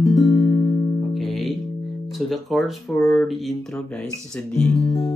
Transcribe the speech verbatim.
Okay, so the chords for the intro, guys, is a D,